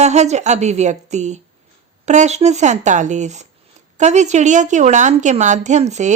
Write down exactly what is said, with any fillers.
सहज अभिव्यक्ति। प्रश्न सैंतालीस। कवि चिड़िया की उड़ान के माध्यम से